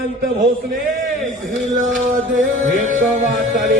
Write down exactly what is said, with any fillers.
Bhosale